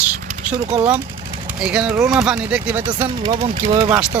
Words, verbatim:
শুরু করলাম। এখানে রোনা পানি দেখতে পাইতেছেন, লবণ কিভাবে ভাসতে